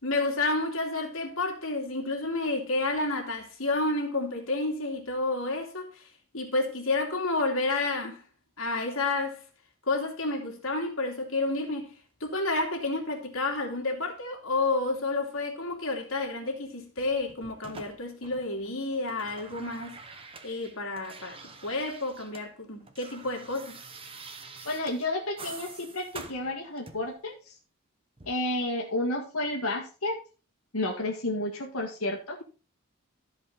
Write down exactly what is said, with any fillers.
Me gustaba mucho hacer deportes, incluso me dediqué a la natación en competencias y todo eso. Y pues quisiera como volver a, a esas cosas que me gustaban y por eso quiero unirme. ¿Tú cuando eras pequeña practicabas algún deporte o solo fue como que ahorita de grande quisiste como cambiar tu estilo de vida, algo más eh, para, para tu cuerpo, cambiar qué tipo de cosas? Bueno, yo de pequeña sí practiqué varios deportes. Eh, uno fue el básquet. No crecí mucho, por cierto.